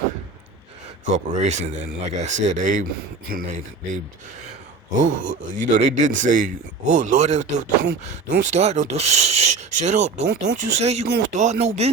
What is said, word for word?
corporations, and like I said, they, you know, they, oh, you know, they didn't say, oh Lord, don't don't start, don't, don't shh, shut up, don't don't you say you gonna start no business.